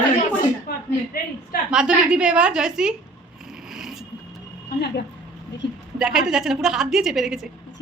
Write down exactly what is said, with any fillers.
মাধ্যমিক দিবে এবার জয়শ্রী, দেখাইতে যাচ্ছে না, পুরো হাত দিয়ে চেপে রেখেছে।